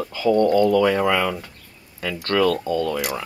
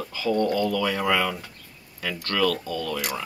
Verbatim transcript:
hole all the way around and drill all the way around.